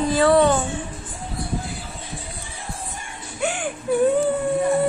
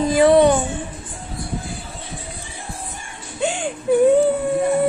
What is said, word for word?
Yo.